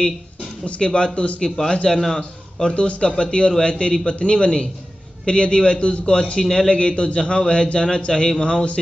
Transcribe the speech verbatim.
उसके बाद तो उसके पास जाना और तो उसका पति और वह तेरी पत्नी बने। फिर यदि वह तुझको अच्छी न लगे तो जहाँ वह जाना चाहे वहाँ उसे